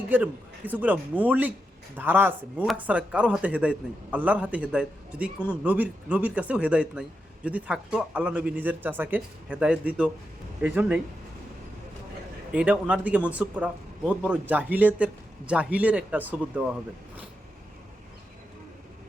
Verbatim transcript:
এর কিছুগুলো মৌলিক ধারা আছে, মৌলিক ছাড়া কারো হাতে হেদায়েত নেই, আল্লাহর হাতে হেদায়েত। যদি কোনো নবীর নবীর কাছেও হেদায়েত নাই, যদি থাকতো আল্লাহ নবী নিজের চাচাকে হেদায়েত দিত। এই জন্যেই এইটা ওনার দিকে মনসুব করা বহুত বড় জাহিলিয়াতের জাহিলের একটা সবুত দেওয়া হবে।